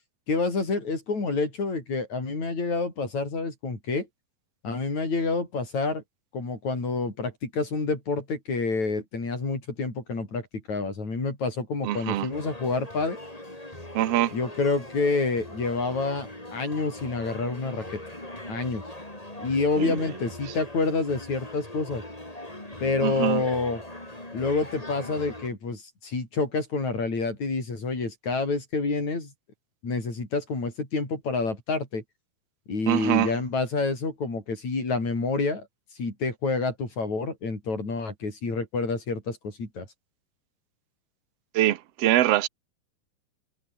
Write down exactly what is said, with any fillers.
¿Qué vas a hacer? Es como el hecho de que a mí me ha llegado a pasar, ¿sabes con qué? A mí me ha llegado a pasar como cuando practicas un deporte que tenías mucho tiempo que no practicabas. A mí me pasó como cuando Ujú, fuimos a jugar pádel. ujú. Yo creo que llevaba años sin agarrar una raqueta, años. Y obviamente sí te acuerdas de ciertas cosas, Ujú. pero luego te pasa de que pues sí chocas con la realidad y dices, oye, cada vez que vienes necesitas como este tiempo para adaptarte. Y Ujú. ya en base a eso, como que sí, la memoria sí te juega a tu favor en torno a que sí recuerdas ciertas cositas. Sí, tienes razón.